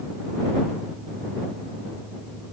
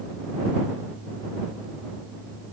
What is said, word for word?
(no speech)